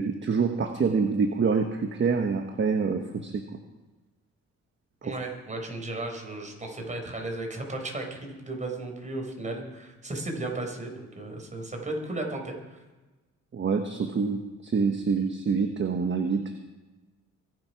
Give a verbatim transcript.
Toujours partir des des couleurs les plus claires et après, heu, foncer, quoi. Pour f Ouais, ouais, tu me diras, je je pensais pas être à l'aise avec la peinture acrylique de base non plus au final. Ça s'est bien passé donc heu, ça ça peut être cool à tenter. Ouais, surtout, c'est c'est c'est vite, on a vite